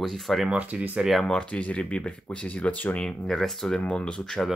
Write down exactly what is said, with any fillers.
così fare morti di Serie A, morti di Serie B, perché queste situazioni nel resto del mondo succedono